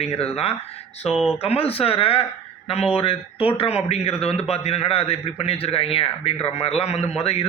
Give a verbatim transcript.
அப்படிங்கிறது தான். ஸோ கமல் சாரை நம்ம ஒரு தோற்றம் அப்படிங்கிறது வந்து பார்த்தீங்கன்னா அது இப்படி பண்ணி வச்சுருக்காங்க அப்படின்ற மாதிரிலாம் வந்து மொதல் இரு